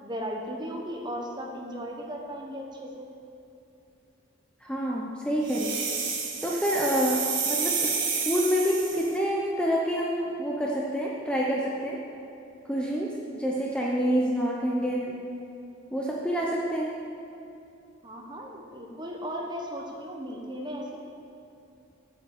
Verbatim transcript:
Variety भी होगी और सब इंजॉय भी कर पाएंगे अच्छे से। हाँ, सही कह रहे हो। तो फिर अ, मतलब फूड में भी कितने तरह के हम वो कर सकते हैं, ट्राई कर सकते हैं? कुज़ीन्स जैसे चाइनीज़, नॉर्थ इंडियन, वो सब भी ला सकते हैं। हाँ हाँ बिल्कुल, और मैं सोच रही हूँ मीठे में ऐसे